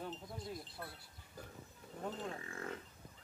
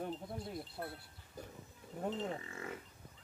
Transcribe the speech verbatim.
화장대기 파가.